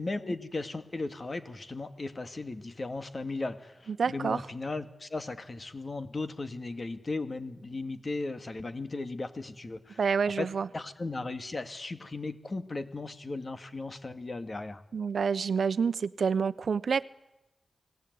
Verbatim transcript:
même l'éducation et le travail pour justement effacer les différences familiales. Mais bon, au D'accord. final, tout ça, ça crée souvent d'autres inégalités ou même limiter, heu, ça les va limiter les libertés si tu veux. Beh, ouais, En je fait, vois. personne n'a réussi à supprimer complètement, si tu veux, l'influence familiale derrière. Bah, j'imagine, c'est tellement complexe.